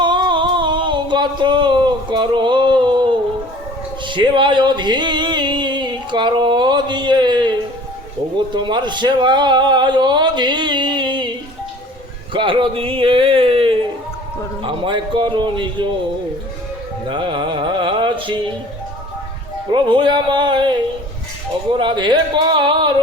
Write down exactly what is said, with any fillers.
গত করো সেবায় অধিকার দিয়ে, ওগো তোমার সেবায় অধিকার দিয়ে আমায় করো নিজ দাসী। প্রভু আমায় অপরাধে কর